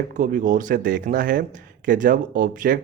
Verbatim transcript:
को भी गौर से देखना है कि जब ऑब्जेक्ट